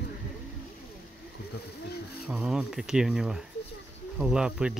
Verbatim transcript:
Вон какие у него лапы.